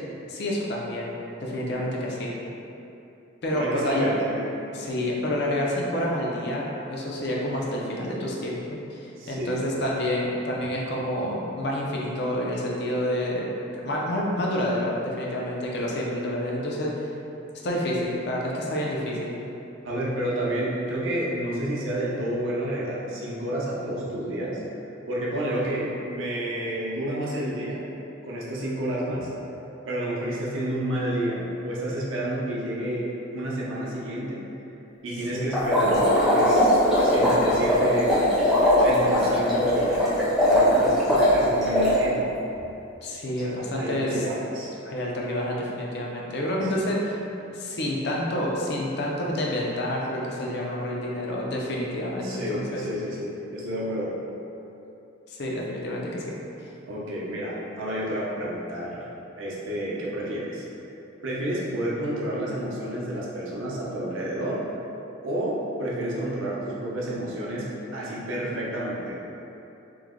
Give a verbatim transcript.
Sí, eso también, definitivamente que sí. Pero, ¿Qué o sea, y- pasaría? sí, pero agregar cinco horas al día, eso sería como hasta el final de tus tiempos. Sí, Entonces también, también es como más infinito en el sentido de, más, más, más duradero, definitivamente, que los seis mil dólares. Entonces, está difícil, la verdad es que está bien difícil. a ver, pero también creo que no sé si sea del todo bueno agregar cinco horas a todos tus días, porque ponle, ok, me dura más el día con estas cinco horas más, pero a lo mejor estás teniendo un mal día o estás esperando que llegue una semana siguiente y tienes que Sí. esperar, entonces tienes que decirte treinta y cinco horas extras en cambio de tiempo. Sí, es Hay bastante, altibajos. hay altas y bajas definitivamente. Yo creo que entonces, Sí. sin tanto, sin tanto desventaja, creo que saldría mejor el dinero, definitivamente. Sí, Entonces, sí, sí, sí, estoy de acuerdo. sí, definitivamente que sí. Ok, mira, ahora yo te voy a preguntar, este, ¿qué prefieres? ¿Prefieres poder controlar las emociones de las personas a tu alrededor o prefieres controlar tus propias emociones así perfectamente?